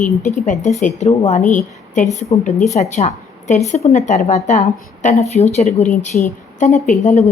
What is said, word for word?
ఇంటికి పెద్ద శత్రువు అని తెలుసుకుంటుంది సత్య. తెలుసుకున్న తర్వాత తన ఫ్యూచర్ గురించి, తన పిల్లల